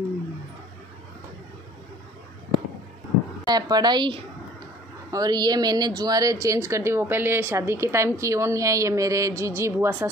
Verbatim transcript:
पढ़ाई। और ये मैंने जुआरे चेंज कर दी, वो पहले शादी के टाइम की ओढ़नी है। ये मेरे जीजी बुआ